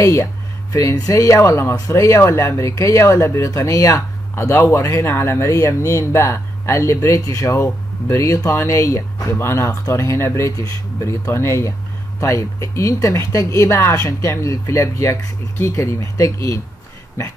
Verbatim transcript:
هي فرنسية ولا مصرية ولا أمريكية ولا بريطانية؟ أدور هنا على ماريا منين بقى؟ قال لي بريتش أهو، بريطانية، يبقى أنا هختار هنا بريتش، بريطانية. طيب أنت محتاج إيه بقى عشان تعمل الفلاب جاكس؟ الكيكة دي محتاج إيه؟ محتاج